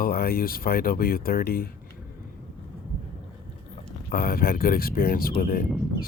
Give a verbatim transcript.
I use five W thirty. I've had good experience with it.